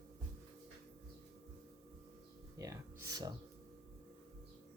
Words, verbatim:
Yeah, so